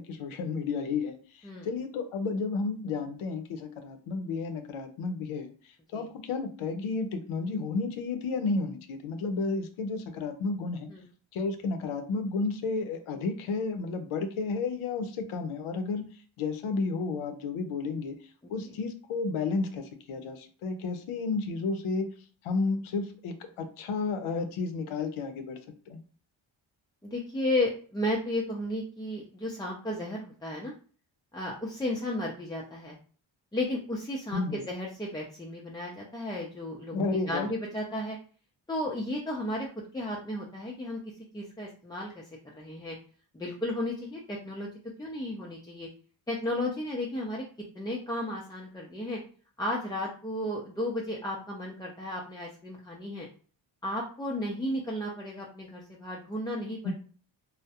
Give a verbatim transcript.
कि social media ही है। हुँ। चलिए तो अब जब हम जानते हैं कि सकारात्मक भी है, नकारात्मक भी है, तो जी। आपको क्या लगता है कि ये टेक्नोलॉजी होनी चाहिए थी या नहीं होनी चाहिए थी? मतलब अ, इसके जो सकारात्मक गुण हैं, हुँ। क्या इसके नकारात्मक गुण से अ, अधिक है मतलब बढ़ के है या उससे कम है? और अगर जैसा भी हो आप जो भी बोलेंगे, उस जी। चीज़ को बैलेंस कैसे किया जा सकता है? कैसे इन चीज़ों से हम सिर्फ़ एक अच्छा अ, चीज़ निकाल के आगे बढ़ सकते हैं? देखिए, मैं तो ये कहूँगी कि जो साँप का ज़हर होता है ना अ, उससे इंसान मर भी जाता है। लेकिन उसी साँप के हुँ। ज़हर से वैक्सीन भी बनाया जाता है, जो लोगों की अरे जान वाह! भी बचाता है। तो ये तो हमारे खुद के हाथ में होता है कि हम किसी चीज़ का इस्तेमाल कैसे कर रहे हैं। बिल्कुल होनी चाहिए, टेक्नोलॉजी तो क्यों नहीं होनी चाहिए। टेक्नोलॉजी ने देखिए हमारे कितने काम आसान कर दिए हैं। आज रात को दो बजे आपका मन करता है, आपने आइसक्रीम खानी है, आपको नहीं निकलना पड़ेगा अपने घर से बाहर, ढूँढना नहीं हुँ, पड़े